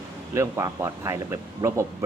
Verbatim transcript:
เรื่องความปลอดภัยระบบระบบ